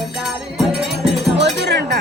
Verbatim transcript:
వదురంట